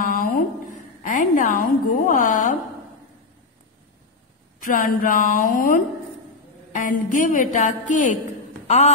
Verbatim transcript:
down and down, go up, turn round and give it a kick. Up.